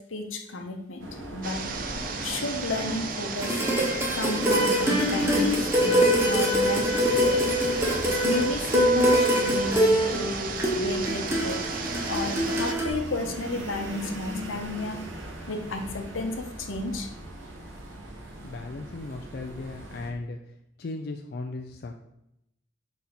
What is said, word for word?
speech commitment, but should learning focus come from academic skills or practical? Maybe cinema should be made to blend both. Or how do you personally balance nostalgia with acceptance of change? Balancing nostalgia and change is honestly